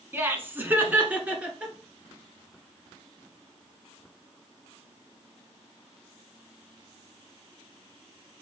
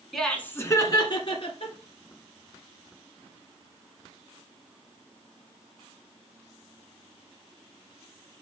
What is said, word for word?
Yes!